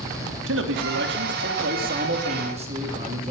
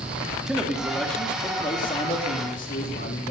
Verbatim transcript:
Ten of these elections took place simultaneously behind the